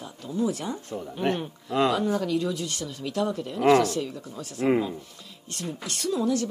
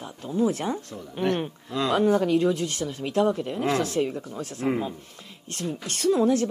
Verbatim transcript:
ったと思うじゃん。そうだね、うんうん、あの中に医療従事者の人もいたわけだよね、うん、普通の西洋医学のお医者さんも、うん、一緒に一緒の同じ